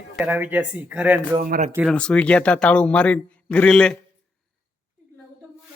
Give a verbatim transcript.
અત્યારે આવી ગયા છીએ ઘરે. જો અમારા કિરણ સુઈ ગયા હતા તાળું મારી ગ્રીલે.